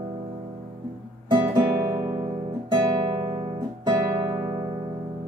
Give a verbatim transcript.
(no speech)